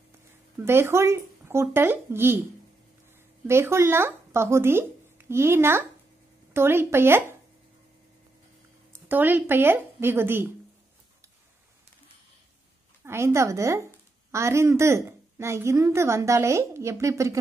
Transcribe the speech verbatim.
வெகுள் கூட்டல் ஈ. வெகுள்னா பகுதி, ஈனா தொழில் பெயர், தொழில் பெயர் விகுதி. ஐந்தாவது அறிந்து. நான் இந்து வந்தாலே எப்படி பிரிக்கணும்?